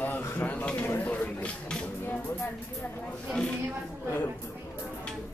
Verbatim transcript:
Uh,